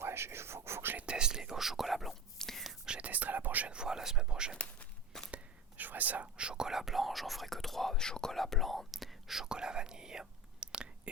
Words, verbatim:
Ouais, il faut, faut que je les teste les, au chocolat blanc. Je les testerai la prochaine fois, la semaine prochaine. Je ferai ça. Chocolat blanc, j'en ferai que trois. Chocolat blanc, chocolat vanille et